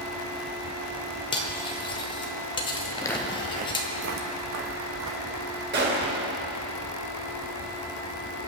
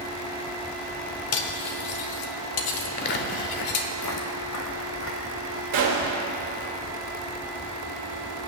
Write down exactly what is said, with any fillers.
(no speech)